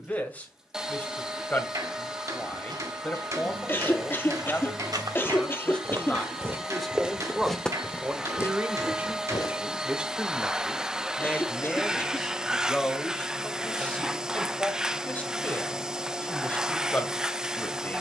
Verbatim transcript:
This is the country line that a form of hole together with the knife this whole throat. On hearing this, Mister Knight magnanimous goes and falls this in the country.